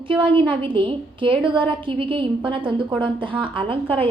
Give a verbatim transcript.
ಮುಖ್ಯವಾಗಿ ನಾವಿಲ್ಲಿ ಕೇಳುಗರ ಕಿವಿಗೆ ಇಂಪನ್ನು ತಂದುಕೊಡುವಂತಹ ಅಲಂಕಾರ